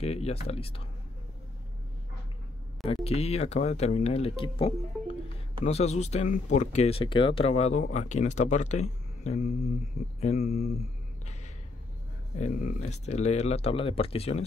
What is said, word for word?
que ya está listo. Aquí acaba de terminar el equipo. No se asusten porque se queda trabado aquí en esta parte, en, en, en este, leer la tabla de particiones.